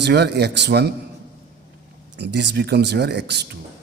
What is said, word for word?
your x one, this becomes your x two.